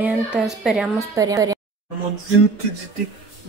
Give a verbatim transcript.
Niente, speriamo, speriamo, speriamo. Zitti, zitti.